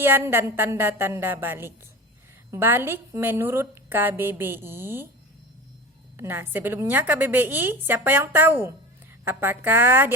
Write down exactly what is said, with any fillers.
dan tanda-tanda balik. Balik menurut K B B I. Nah, sebelumnya K B B I siapa yang tahu? Apakah